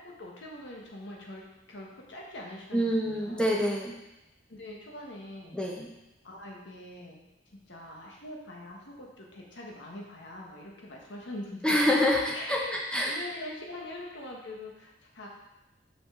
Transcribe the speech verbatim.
그것도 어떻게 보면 정말 절 결코 짧지 않은 음 시간이거든요. 네네. 근데 초반에 네. "아 이게 진짜 해 봐야 한 것도 대차게 망해 봐야" 막 이렇게 말씀하셨는데 이 일 년이나 시간이 흐를 동안 그래도 자